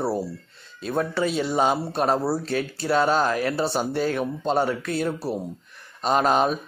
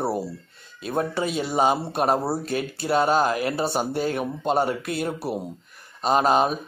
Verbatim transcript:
இவற்றை எல்லாம் கடவுள் கேட்கிறாரா என்ற சந்தேகம் பலருக்கு இருக்கும். ஆனால்